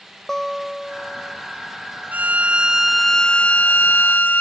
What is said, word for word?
(no speech)